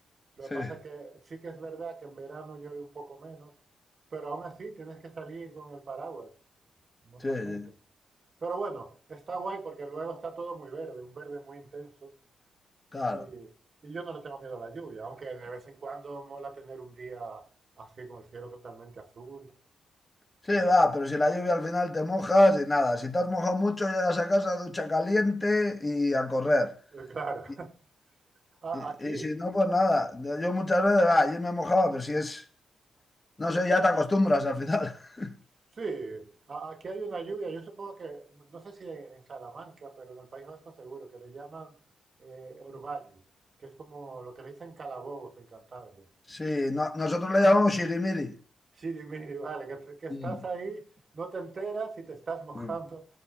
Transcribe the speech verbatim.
Lo que Sí, pasa es que sí que es verdad que en verano llueve un poco menos, pero aún así tienes que salir con el paraguas sí, normalmente. Pero bueno, está guay porque luego está todo muy verde, un verde muy intenso. claro. Y, y yo no le tengo miedo a la lluvia, aunque de vez en cuando mola tener un día así con el cielo totalmente azul. Sí, va, pero si la lluvia al final te mojas y nada, si te has mojado mucho llegas a casa, ducha caliente y a correr. Claro. Y, Ah, y- y aquí, si no, pues nada, yo muchas veces, ah, yo me mojaba, pero si es, no sé, ya te acostumbras al final. sí, a- aquí hay una lluvia, yo supongo que, no sé si en, en Salamanca, pero en el País Vasco seguro, que le llaman eh, orvallo, que es como lo que le dicen calabobos en Cantabria. Sí, no- nosotros le llamamos shirimiri. Sí, mire, vale, que, que estás Mm, ahí, no te enteras y te estás mm. mojando.